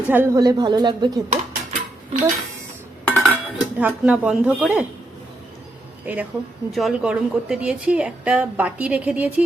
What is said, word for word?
ঝাল হলে ভালো লাগবে খেতে। বাস ঢাকনা বন্ধ করে এই দেখো জল গরম করতে দিয়েছি, একটা বাটি রেখে দিয়েছি